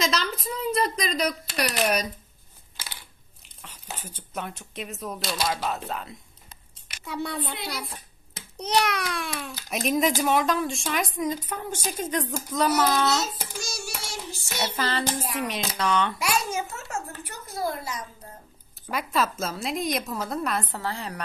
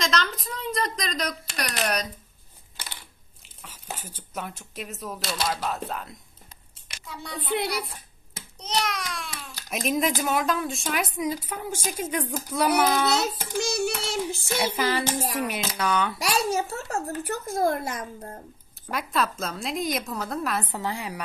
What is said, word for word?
Neden bütün oyuncakları döktün? Ah, bu çocuklar çok geveze oluyorlar bazen. Tamam. Yeah. Alindacığım oradan düşersin. Lütfen bu şekilde zıplama. Öğretmenim bir şey Efendim diyeceğim. Simirna. Ben yapamadım. Çok zorlandım. Bak tatlım. Nereyi yapamadın ben sana hemen.